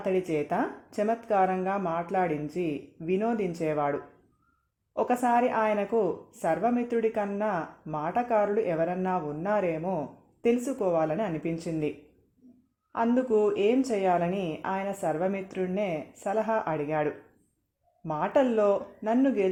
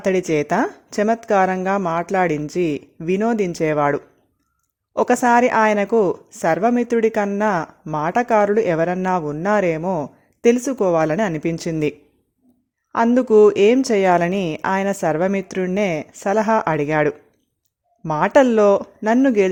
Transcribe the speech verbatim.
అతడి చేత చమత్కారంగా మాట్లాడించి వినోదించేవాడు. ఒకసారి ఆయనకు సర్వమిత్రుడి కన్నా మాటకారులు ఎవరన్నా ఉన్నారేమో తెలుసుకోవాలని అనిపించింది. అందుకు ఏం చేయాలని ఆయన సర్వమిత్రుణ్ణే సలహా అడిగాడు. మాటల్లో నన్ను గెల్